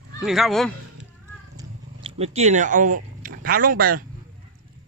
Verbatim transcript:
นี่ครับผมเมื่อกี้เนี่ยเอาพาลงไป